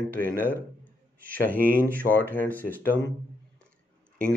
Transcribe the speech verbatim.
trainer, Shaheen shorthand system,